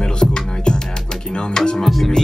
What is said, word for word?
Middle school, now you trying to act like you know me.